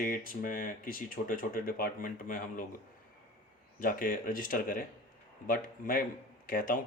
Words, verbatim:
States में किसी छोटे छोटे डिपार्टमेंट में हम लोग जाके रजिस्टर करें। बट मैं कहता हूँ